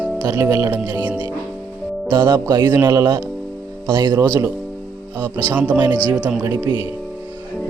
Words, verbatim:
తరలి వెళ్ళడం జరిగింది. దాదాపుగా ఐదు నెలల పదహైదు రోజులు ప్రశాంతమైన జీవితం గడిపి